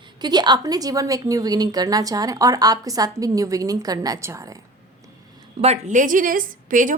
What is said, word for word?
क्योंकि अपने जीवन में एक न्यू बिगिनिंग करना चाह रहे हैं और आपके साथ भी न्यू बिगिनिंग करना चाह रहे हैं। But laziness, page